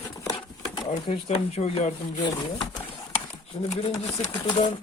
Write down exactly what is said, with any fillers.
Arkadaşlarım çoğu yardımcı oluyor. Şimdi birincisi kutudan